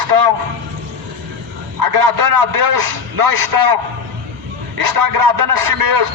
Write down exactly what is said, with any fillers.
estão agradando a Deus, não estão. Estão agradando a si mesmo.